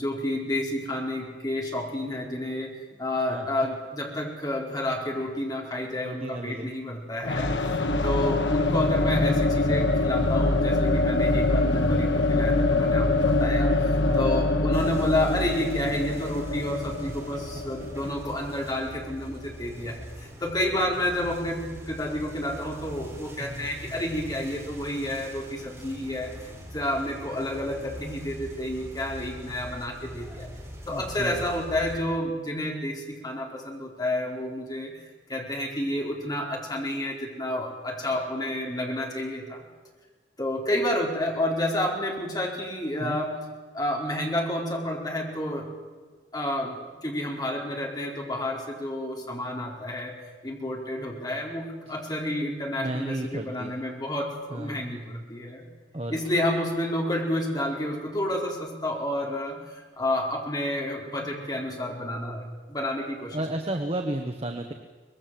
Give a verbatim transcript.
जो कि देसी खाने के शौकीन हैं, जिन्हें अ अ, जब तक घर आके रोटी ना खाई जाए, हाँ जी, उनका हाँ पेट जी। नहीं भरता है। तो उनको अगर मैं ऐसी चीज़ें खिलाता हूँ, जैसे कि मैंने एक बार उनको बरीटो खिलाया था, जो मैंने आपको बताया, तो उन्होंने बोला, "अरे! ये क्या है? ये तो रोटी और सब्ज़ी को बस दोनों को अंदर डाल के तुमने मुझे दे दिया है।" तो कई बार मैं जब अपने पिताजी को खिलाता हूँ, तो वो कहते हैं कि, "अरे! ये क्या है? ये तो वही है, रोटी-सब्ज़ी ही है। चा मेरे को अलग-अलग करके ही दे देते, ये क्या है? एक नया बना के दे दिया।" तो अक्सर जी। ऐसा होता है, जो जिन्हें देसी खाना पसंद होता है, वो मुझे कहते हैं कि ये उतना अच्छा नहीं है, जितना अच्छा उन्हें लगना चाहिए था। तो कई बार होता है, और जैसा आपने पूछा कि अ हुँ। अ, महँगा कौन-सा पड़ता है, तो अ, क्योंकि हम भारत में रहते हैं, तो बाहर से जो सामान आता है, इम्पोर्टेड होता है, वो अक्सर ही इंटरनेशनल महँगी ही रेसिपी पड़ती बनाने है। में बहुत हाँ, महँगी पड़ती है। और इसलिए हम उसमें लोकल ट्विस्ट डाल के उसको थोड़ा-सा सस्ता और अ, अपने बजट के अनुसार बनाना बनाने की अ, कोशिश ऐसा करते हैं। हुआ भी हिंदुस्तान में क